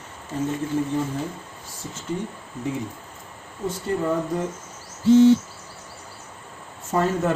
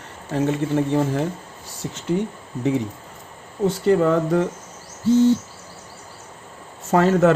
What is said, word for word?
Angle कितना given है, sixty degree. उसके बाद फाइंड द